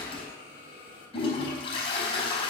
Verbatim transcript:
(no speech)